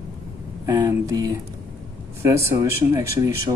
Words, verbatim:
And the third solution actually shows